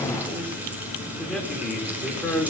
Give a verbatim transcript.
Deputies returned